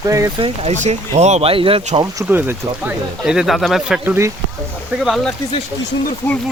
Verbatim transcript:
হয়ে গেছে আইছে ও ভাই এটা সব ছোট হয়ে যাচ্ছে। এই যে দাদা ম্যাচ ফ্যাক্টরি থেকে ভালো লাগতেছে, কি সুন্দর ফুল ফুল